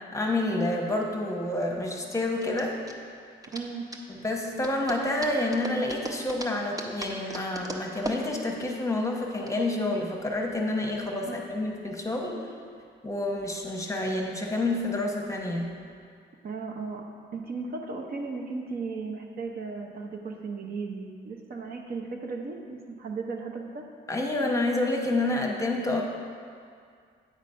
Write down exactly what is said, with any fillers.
اعمل برضو ماجستير وكده. إمم. بس طبعًا وقتها يعني أنا لقيت الشغل على طول، يعني ما ما كمّلتش تفكير في الموضوع، فكان جالي شغل، فقررت إن أنا إيه خلاص أكمّل في الشغل، ومش مش ه يعني مش هاكمّل في دراسة تانية. آه، آه. أنتِ من فترة قُلتِ لي إنِّك أنتِ محتاجة تاخدي كورس إنجليزي، لسه معاكِ الفكرة دي؟ لسه محددة الهدف ده؟ أيوه، أنا عايزة أقول لِك إن أنا قدّمت